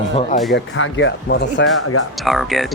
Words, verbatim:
Oh, agak kaget, mata saya agak target.